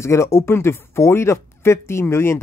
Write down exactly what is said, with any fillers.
is going to open to forty to fifty million